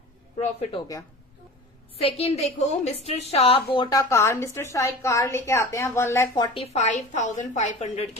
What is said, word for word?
Profit हो गया। Second देखो, mister Shah boat a car. Mister Shah एक कार लेके आते हैं one lakh forty five thousand five hundred की।